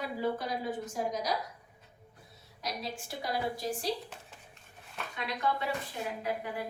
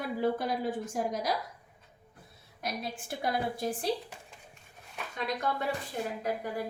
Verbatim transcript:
Blue కలర్లో చూసారు కదా. అండ్ నెక్స్ట్ కలర్ వచ్చేసి కనకాంబరం షేడ్ అంటారు కదండి,